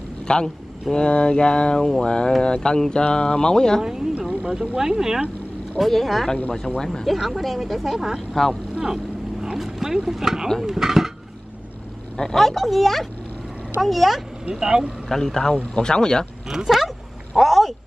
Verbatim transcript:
Cân ra ngoài cân cho mối á. Bờ sông Quán nè. Ủa vậy hả? Cân cho bờ sông Quán nè. Chứ không có đem chạy xếp hả? Không. Không. Mấy khúc cá hỏng. À. Ôi con gì vậy? Con gì vậy? Ly tàu. Cá ly tàu. Còn sống rồi vậy? Ừ. Sống. Ôi ôi.